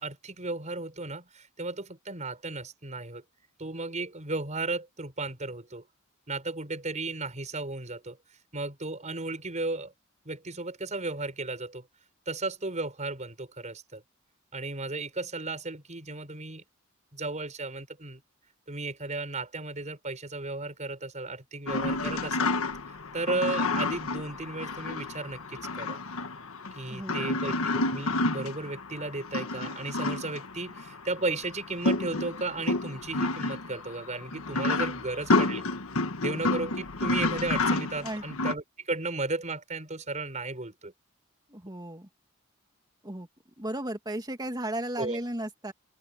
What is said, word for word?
आर्थिक व्यवहार होतो ना, तेव्हा तो फक्त नातं नस नाही होत. तो मग एक व्यवहारात रूपांतर होतो. नातं कुठेतरी नाहीसा होऊन जातो. मग तो अनोळखी व्यव व्यक्तीसोबत कसा व्यवहार केला जातो, तसाच तो व्यवहार बनतो खरंच तर. आणि माझा एकच सल्ला असेल, की जेव्हा तुम्ही जवळच्या म्हणतात ना, तुम्ही एखाद्या नात्यामध्ये जर पैशाचा व्यवहार करत असाल, आर्थिक व्यवहार करत असाल, तर अ, आधी दोन तीन वेळेस तुम्ही विचार नक्कीच करा. की ते पैसे तुम्ही बरोबर व्यक्तीला देताय का? आणि समोरचा व्यक्ती त्या पैशाची किंमत ठेवतो का? आणि तुमचीही किंमत करतो का? कारण की तुम्हाला जर गरज पडली, देव न करो की तुम्ही एखाद्या अडचणीत आहात आणि त्या व्यक्तीकडनं मदत मागताय आणि तो सरळ नाही बोलतोय. हो, हो. बरोबर पैसे काही झाडाला हो, लागलेले नसतात.